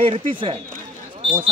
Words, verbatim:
Irtice.